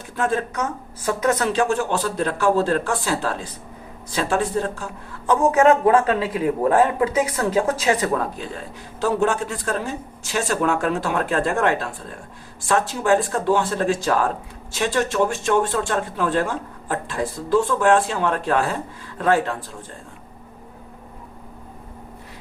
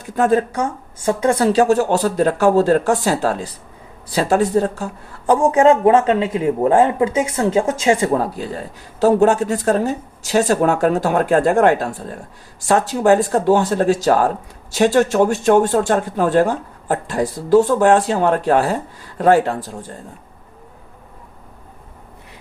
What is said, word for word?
कितना दे रखा, सत्रह संख्या को जो औसत दे रखा वो दे रखा सैंतालीस, सैंतालीस दे रखा। अब वो कह रहा गुणा करने के लिए बोला है, प्रत्येक संख्या को छः से गुणा किया जाए। तो हम गुणा कितने से करेंगे, छः से गुणा करेंगे तो हमारा क्या आ जाएगा, राइट आंसर आ जाएगा। सात छः बयालीस का दो हाथ से लगे चार, छः छः चौबीस, चौबीस और चार कितना हो जाएगा अट्ठाईस। दो सौ बयासी हमारा क्या है, राइट आंसर हो जाएगा।